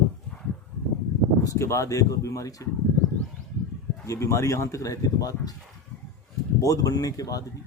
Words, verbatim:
उसके बाद एक और बीमारी छिड़ी। ये बीमारी यहाँ तक रहती तो बात, बौद्ध बनने के बाद भी